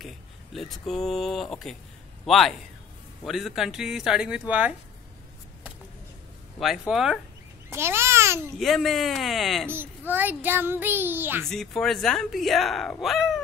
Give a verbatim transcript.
Okay, let's go. Okay, Y. What is the country starting with Y? Y for? Yemen. Yemen. Z for Zambia. Z for Zambia. Wow.